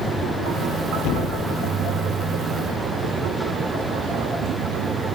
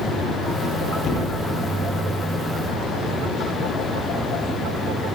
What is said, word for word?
(no speech)